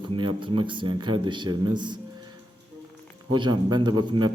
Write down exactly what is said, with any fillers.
bakımı yaptırmak isteyen kardeşlerimiz, hocam ben de bakım yap